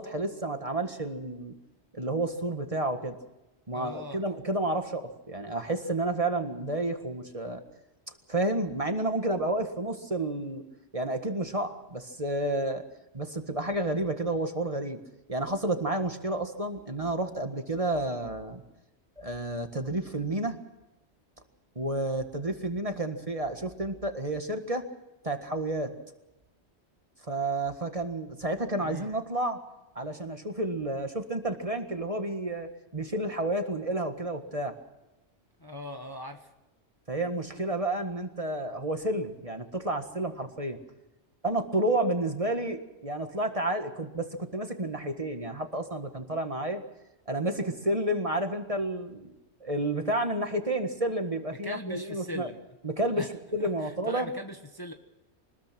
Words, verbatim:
السطح لسه ما اتعملش اللي هو السور بتاعه كده، ما كده اه كده ما اعرفش اقف، يعني احس ان انا فعلا دايخ ومش فاهم، مع ان انا ممكن ابقى واقف في نص ال... يعني اكيد مش هقع، بس بس بتبقى حاجه غريبه كده، هو شعور غريب. يعني حصلت معايا مشكله اصلا ان انا رحت قبل كده آه، تدريب في المينا. والتدريب في المينا كان في، شفت انت، هي شركه بتاعت حاويات. ف... فكان ساعتها كانوا عايزين امم نطلع علشان اشوف ال... شفت انت الكرانك اللي هو بي... بيشيل الحاويات وينقلها وكده وبتاع. اه اه عارف. فهي المشكله بقى ان انت، هو سلم يعني بتطلع على السلم حرفيا. انا الطلوع بالنسبه لي يعني طلعت عادي، كنت بس كنت ماسك من ناحيتين، يعني حتى اصلا اللي كان طالع معايا انا ماسك السلم، عارف انت ال... البتاع من ناحيتين، السلم بيبقى فيه ناحيه مكلبش في يمين السلم. وشمال، مكلبش في السلم وانا طالع طالع. مكلبش في السلم.